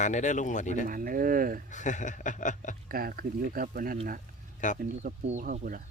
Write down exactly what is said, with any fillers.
อันนี้ได้ลุงวันนี้ได้มันเออกาขึ้นอยู่กับอันนั้นละขึ้นอยู่กับปูเข้ากูละ